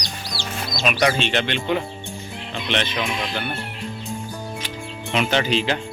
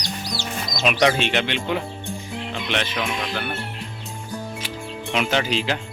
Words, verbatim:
ਹੁਣ ਤਾਂ ਠੀਕ ਆ ਬਿਲकुल। मैं फ्लैश ऑन कर देना। ਹੁਣ ਤਾਂ ਠੀਕ आ।